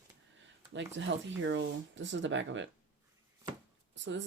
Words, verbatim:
like the Healthy Hero. This is the back of it. So this